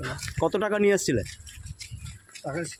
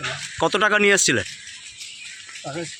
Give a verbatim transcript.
কত টাকা নিয়ে এসেছিলে?